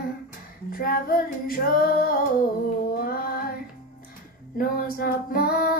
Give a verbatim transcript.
traveling so wide. No, it's not mine.